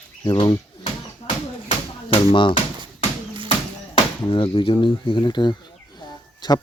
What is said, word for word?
এবং তার মা, এরা দুজনেই এখানে একটা ছাপ